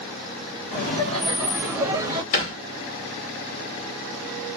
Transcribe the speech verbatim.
(no speech)